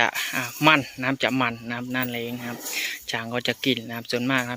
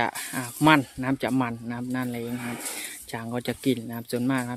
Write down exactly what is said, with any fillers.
มันนะครับจะมันนะครับนั่นเองครับช้างก็จะกินนะครับส่วนมากครับ